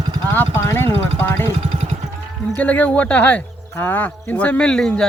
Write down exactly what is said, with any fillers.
हाँ पानी नहीं है पानी इनके लगे हुआ है हाँ इनसे मिल लीन जाए।